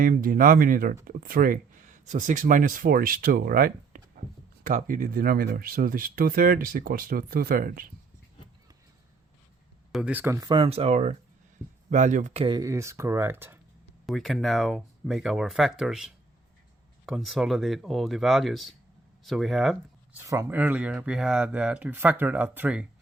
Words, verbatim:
Same denominator, three. So six minus four is two, right? Copy the denominator. So this two thirds is equals to two thirds. So this confirms our value of k is correct. We can now make our factors, consolidate all the values. So we have, from earlier, we had that we factored out three.